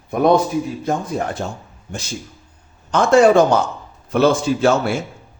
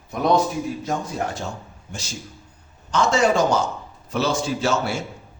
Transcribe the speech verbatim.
velocity ဒီပြောင်းစရာအကြောင်းမရှိဘူးအားတက်ရောက်တော့မှ velocity ပြောင်းမယ်